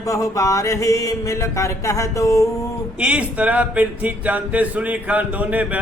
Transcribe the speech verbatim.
ਬਹੁ ਬਾਰਹੀ ਮਿਲ ਕਰ ਕਹਿ ਦੋ। ਇਸ ਤਰ੍ਹਾਂ ਪ੍ਰਿਥੀ ਚੰਦ ਤੇ ਸੁਲੀ ਖਾਨ ਦੋਨੇ